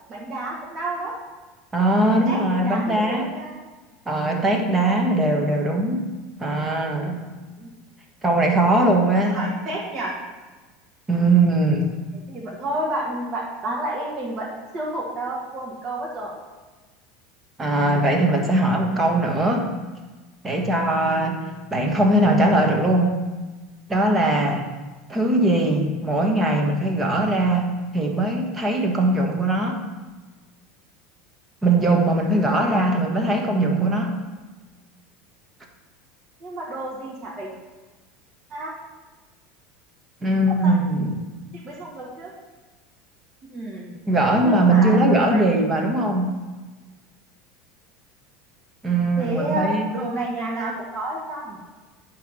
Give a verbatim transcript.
Bánh đá cũng đau đó. Ờ đúng Tét rồi, bánh đá đều đá. đau. Ờ tét đá đều đều đúng. À, câu này khó luôn á. Hỏi phép nhỉ. Ừm. Thì vẫn thôi bạn bạn bán lại em, mình vẫn siêu phục đâu, thua một câu mất rồi. À, vậy thì mình sẽ hỏi một câu nữa để cho bạn không thể nào trả lời được luôn. Đó là thứ gì mỗi ngày mình phải gỡ ra thì mới thấy được công dụng của nó. Mình dùng mà mình phải gỡ ra thì mình mới thấy công dụng của nó. Nhưng mà đồ gì chả phải à, Ừm. thì mới xong giống chứ. Ừm. Gỡ nhưng mà mình chưa nói gỡ gì mà đúng không? Ừm, mình Thế phải đồ này nhà nào cũng có hay không?